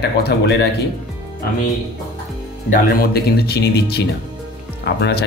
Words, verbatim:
একটা কথা বলে রাখি, আমি ডালের মধ্যে কিন্তু চিনি দিচ্ছি না। আপনারা